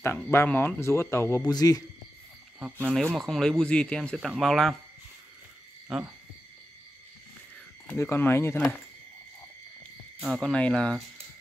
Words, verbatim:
Tặng ba món rũa, tàu và buji. Hoặc là nếu mà không lấy buji thì em sẽ tặng bao lam. Đó. Cái con máy như thế này. À, con này là